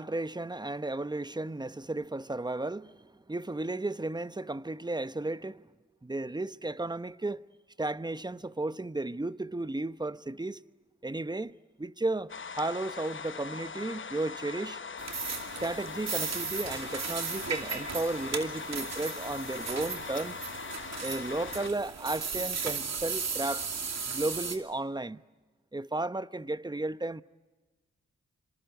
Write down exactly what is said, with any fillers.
alteration and evolution necessary for survival. If villages remains completely isolated, they risk economic stagnation, forcing their youth to leave for cities anyway, which uh, hollows out the community you cherish. Strategy, connectivity, and technology can empower village to thrive on their own terms. A local artisan can sell crafts globally online. A farmer can get real-time